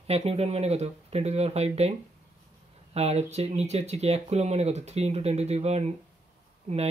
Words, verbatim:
এক নিউটন মানে কত ten to the power five time, আর হচ্ছে নিচে হচ্ছে কি এক কুলম মানে কত three into ten to the power nine